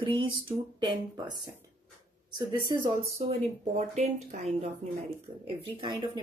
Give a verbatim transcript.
increase to ten percent. So this is also an important kind of numerical. Every kind of